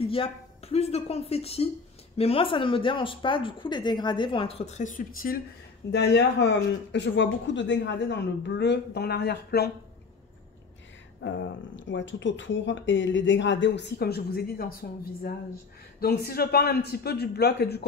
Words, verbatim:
qu'il y a plus de confettis. Mais moi, ça ne me dérange pas. Du coup, les dégradés vont être très subtils. D'ailleurs, euh, je vois beaucoup de dégradés dans le bleu, dans l'arrière-plan. Euh, ouais, tout autour. Et les dégradés aussi, comme je vous ai dit, dans son visage. Donc, si je parle un petit peu du bloc et du